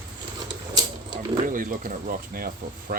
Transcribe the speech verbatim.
I'm really looking at rocks now for frac.